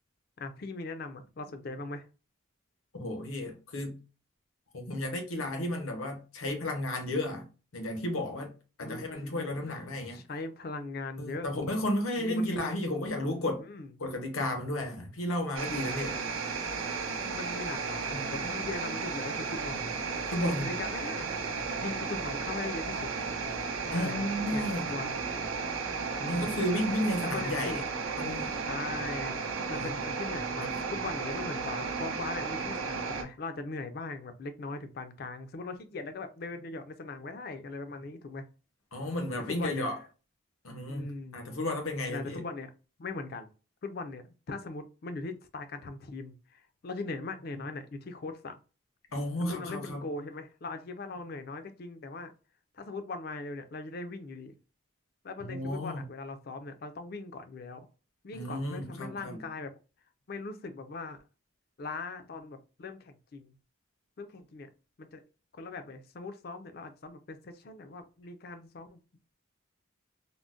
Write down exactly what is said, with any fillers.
อ่ะพี่มีแนะนำอ่ะเราสนใจบ้างไหมโอ้โหพี่คือผมผมอยากได้กีฬาที่มันแบบว่าใช้พลังงานเยอะอะอย่างอย่างที่บอกว่าอาอืจจะให้มันช่วยลดมน้ำหนักได้อย่างเงี้ยใช้พลังงานเยอะเออแต่ผมเป็นคนไม่ค่อยเล่นกีฬาพี่มันพี่ผมก็อยากรู้กฎอืมกฎกติกามันด้วยอะพี่เล่ามาก็ดีนะพี่มันมีหลากหลายอ่ะแต่ที่พี่แนะนำที่สุดเลยก็คือฟุตบอลฟุตบอลในการง่ายๆยิงประตูของเข้าให้เยอะที่สุดอ๋อแข่งกับเวลามันก็คือวิ่งวิ่งในสนามใหญ่มันใช่มันเป็นการที่เหนื่อยมากฟุตบอลอย่างเงี้ยมันเหมือนบาสบอลบาสเนี่ยมันครึ่งสนามถูกไหมเราอาจจะเหนื่อยบ้างแบบเล็กน้อยถึงปานกลางสมมติเราขี้เกียจแล้วก็แบบเดินเหยาะๆในสนามก็ได้อะไรประมาณนี้ถูกไหมอ๋อเหมือนแบบแต่ฟุวิ่งเหยาะตบอลเนี่ยๆอืมอืม อ่าแต่ฟุตบอลต้องเป็นไงแต่ครับพี่ในฟุตบอลเนี่ยไม่เหมือนกันฟุตบอลเนี่ยถ้าสมมติมันอยู่ที่สไตล์การทำทีมเราจะเหนื่อยมากเหนื่อยน้อยเนี่ยอยู่ที่โค้ชสั่งอ๋อสมมติเราเล่นเป็นครับครับครับโกลใช่ไหมเราอาจจะคิดว่าเราเหนื่อยน้อยก็จริงแต่ว่าถ้าสมมติบอลมาเร็วเนี่ยเราจะได้วิ่งอยู่ดีแล้วประเด็นอ๋คือฟุตบอลอ่ะเวอลาเราซ้อมเนี่ยเราต้องวิ่งก่อนอยู่แล้ววิ่อืงก่อนมเพื่อทำให้ร่าครับครับงกายแบบไม่รู้สึกแบบว่าล้าตอนแบบเริ่มแข่งจริงเริ่มแข่งจริงเนี่ยมันจะคนละแบบเลยสมมติซ้อมเนี่ยเราอาจจะซ้อมแบบเป็นเซสชั่นแบบว่ามีการซ้อม